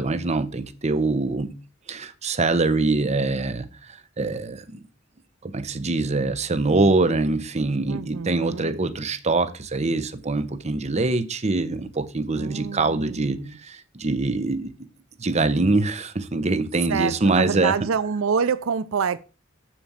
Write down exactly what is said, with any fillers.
mas não, tem que ter o celery, eh eh, como é que se diz? Eh, cenoura, enfim, e tem Uhum. outra outros toques aí, você põe um pouquinho de leite, um pouquinho inclusive de Hum. caldo de de de galinha, ninguém entende isso, Certo, na mas é verdade é um molho comple